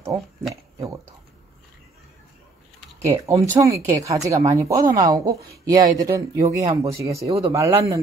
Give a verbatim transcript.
또, 네, 요것도. 이렇게 엄청 이렇게 가지가 많이 뻗어나오고, 이 아이들은 여기 한번 보시겠어요? 요것도 말랐는데,